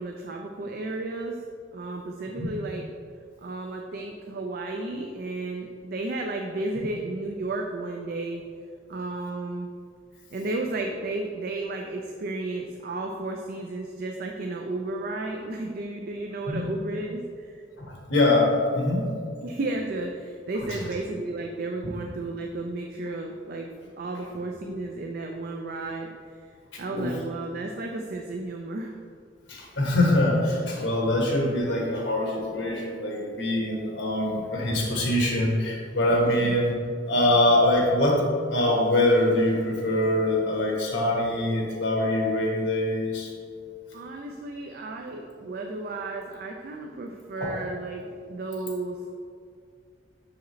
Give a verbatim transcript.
the tropical areas, um, specifically like um, I think Hawaii, and they had like visited New York one day, um, and they was like they they like experienced all four seasons just like in an Uber ride. Like, do you do you know what an Uber is? Yeah. Mhm. Yeah, to, they said basically like they were going through like a mixture of like all the four seasons in that one ride. I was like, wow, that's like a sense of humor. Well, that should be like a hard situation, like being um, in his position. But I mean, uh, like what uh, weather do you prefer? Uh, like sunny, cloudy, rainy days? Honestly, I weather wise, I kind of prefer like those